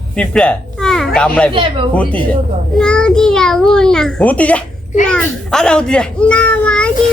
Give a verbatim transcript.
পিঁপড়া কামড়াইব হুতি যা হুতি যাব না হুতি যা না আর হুতি যা না